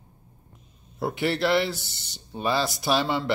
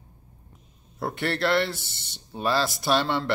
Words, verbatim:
Okay guys, last time I'm back.